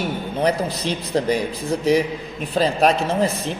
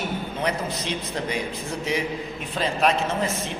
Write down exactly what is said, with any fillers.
Não é tão simples também, precisa ter, enfrentar que não é simples.